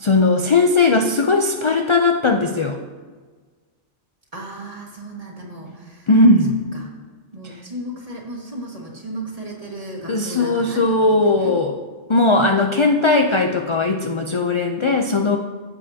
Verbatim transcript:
その先生がすごいスパルタだったんですよ。ああ、そうなんだ、もう、そっうん。か。もう注目され、もうそもそも注目されてる学校なんそうだなってことで。そう。もうあの県大会とかはいつも常連で、その